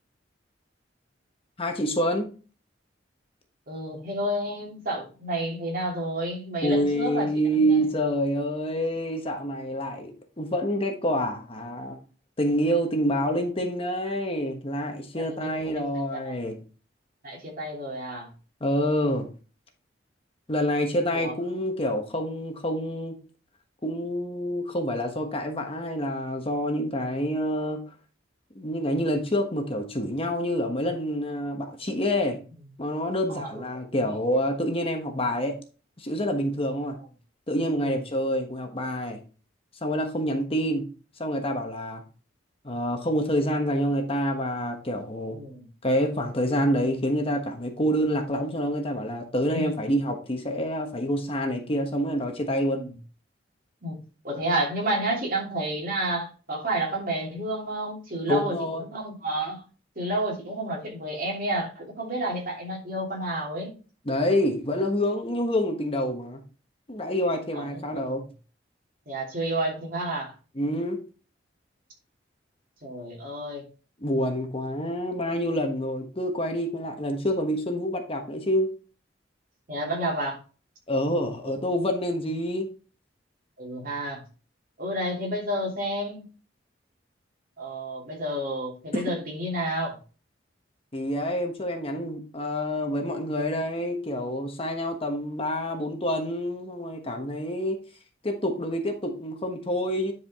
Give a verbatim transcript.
Hai chị Xuân, Ừ, hello em, dạo này thế nào rồi? Mấy lần trước là chị đã nghe. ui giời ơi, dạo này lại vẫn cái quả tình yêu tình báo linh tinh đấy, lại chia Lại tình tay yêu linh tinh lại rồi. lại chia tay rồi à? Ừ, lần này chia tay Ủa, cũng kiểu không không cũng không phải là do cãi vã hay là do những cái ờ, những cái như lần trước mà kiểu chửi nhau như ở mấy lần ờ, bảo chị ấy, mà nó đơn giản ờ, là kiểu ờ, tự nhiên em học bài ấy, sự rất là bình thường không à, tự nhiên một ngày đẹp trời ngồi học bài, xong rồi là không nhắn tin, xong người ta bảo là ờ, không có thời gian dành cho người ta, và kiểu ừ, cái khoảng thời gian đấy khiến người ta cảm thấy cô đơn lạc lõng, sau đó người ta bảo là tới đây em phải đi học thì sẽ phải yêu xa này kia, xong rồi nói chia tay ừ, luôn. ừ. Ủa thế à? Nhưng mà nhá, chị đang thấy là có phải là con bé thương không? Chứ lâu Đúng rồi chị rồi. cũng không có, chứ lâu rồi chị cũng không nói chuyện với em ấy à. Cũng không biết là hiện tại em đang yêu con nào ấy. Đấy vẫn là Hương, nhưng Hương là tình đầu mà, đã yêu ai thêm À, ai khác đâu. thế à, chưa yêu ai thì khác à? Ừ, Trời ơi. buồn quá, bao nhiêu lần rồi cứ quay đi quay lại, lần trước còn bị Xuân Vũ bắt gặp nữa chứ. Thế à, bắt gặp à? Ở ở Tô Vân nên gì. Ừ à. Ừ đấy, thế bây giờ xem. Ờ, bây giờ thế bây giờ tính như nào? Thì ấy, em trước em nhắn ờ, với mọi người đây, kiểu xa nhau tầm ba bốn tuần, xong rồi cảm thấy tiếp tục được thì tiếp tục, không thì thôi.